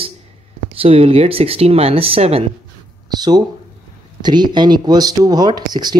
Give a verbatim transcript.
So we will get sixteen minus seven. So three n equals to what? sixteen